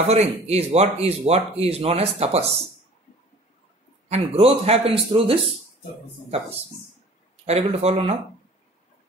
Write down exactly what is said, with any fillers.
Suffering is what is what is known as tapas. And growth happens through this tapas. Are you able to follow now?